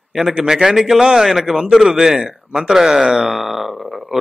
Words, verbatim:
எனக்கு மெக்கானிக்கலா எனக்கு வந்துடுது மந்திர